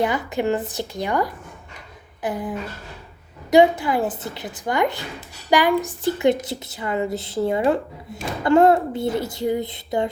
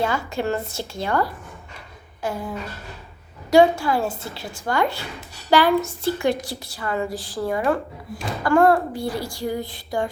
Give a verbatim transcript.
Ya kırmızı çıkıyor. Ee, dört tane secret var. Ben secret çıkacağını düşünüyorum. Ama bir, iki, üç, dört,